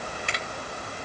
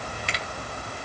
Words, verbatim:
(no speech)